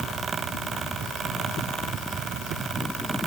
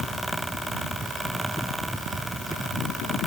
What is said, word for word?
(no speech)